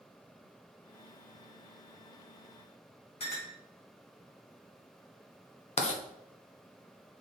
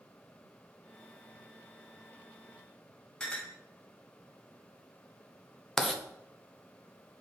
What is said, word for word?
(no speech)